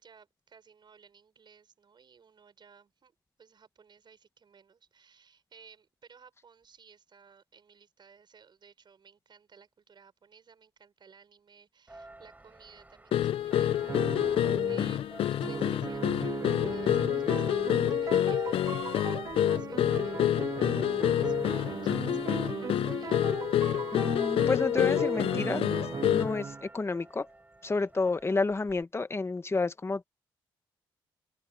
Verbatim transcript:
ya casi no hablan inglés, ¿no? Y uno ya, pues japonés ahí sí que menos. Em, pero Japón sí está en mi lista de deseos. De hecho, me encanta la cultura japonesa, me encanta el anime, la comida también es muy rica. Em, ¿tú crees que sea como una de las cosas que me gustaría viajar hacia afuera o es una cosa más económica y ya? Pues no te voy a decir mentiras, no es económico, sobre todo el alojamiento en ciudades como